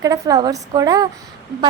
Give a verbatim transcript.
ఇక్కడ ఫ్లవర్స్ కూడా